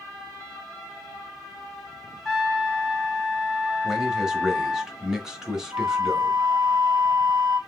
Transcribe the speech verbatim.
When it has raised, mix to a stiff dough.